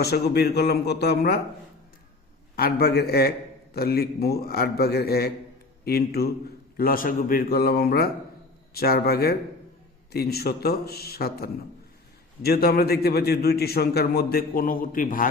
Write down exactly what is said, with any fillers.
লসাগু বের করলাম কত আমরা আট ভাগের এক, তাহলে লিখবো আট ভাগের এক ইন্টু লসাগু বের করলাম আমরা চার ভাগের তিনশত সাতান্ন। যেহেতু আমরা দেখতে পাচ্ছি দুইটি সংখ্যার মধ্যে কোনোটি ভাগ